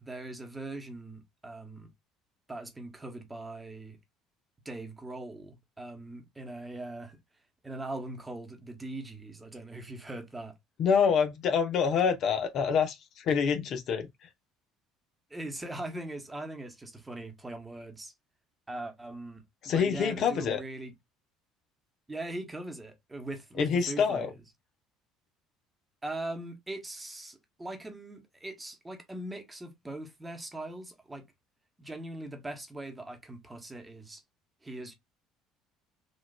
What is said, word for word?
there is a version um, that has been covered by Dave Grohl um, in a uh, in an album called The Dee Gees. I don't know if you've heard that. No, I've I've not heard that. That- That's really interesting. It's I think it's I think it's just a funny play on words. Uh, um, So but he he yeah, they do covers a it really yeah he covers it with in with the his Foo style. Fighters. Um, it's like a m- it's like a mix of both their styles. Like genuinely, the best way that I can put it is he is